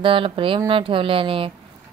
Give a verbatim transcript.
बद्दल प्रेम न ठेवल्याने